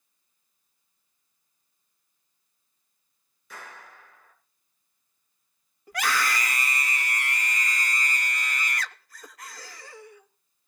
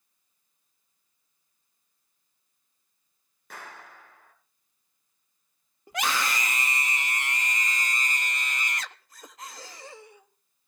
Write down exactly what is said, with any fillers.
(no speech)